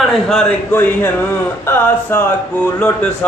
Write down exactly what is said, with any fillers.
हर कोई आसा को लुट